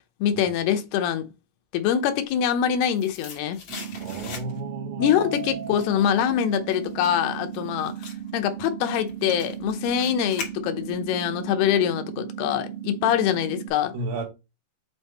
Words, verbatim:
みたいなレストランって文化的にあんまりないんですよね。日本って結構そのまあラーメンだったりとか、あとまあなんかパッと入ってもうせんえん以内とかで全然あの食べれるようなとことかいっぱいあるじゃないですか。うわ、